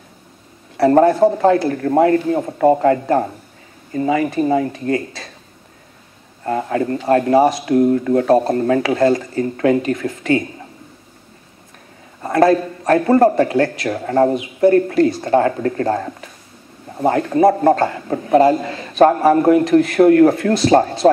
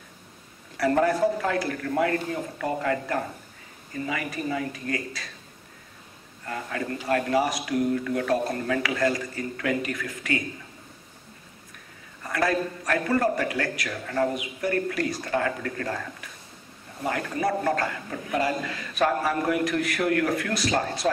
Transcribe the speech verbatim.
And when I saw the title, it reminded me of a talk I'd done in nineteen ninety-eight. Uh, I'd, been, I'd been asked to do a talk on the mental health in twenty fifteen. And I, I pulled out that lecture, and I was very pleased that I had predicted I A P T. I, not, not I A P T, but, but I'll, so I'm, I'm going to show you a few slides. So